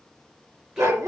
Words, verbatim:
(no speech)